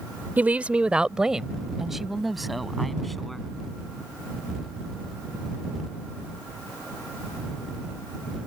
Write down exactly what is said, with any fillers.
He leaves me without blame, and she will know so, I am sure.